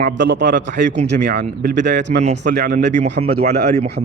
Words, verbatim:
عبد الله طارق، أحييكم جميعا. بالبداية أتمنى نصلي على النبي محمد وعلى آل محمد.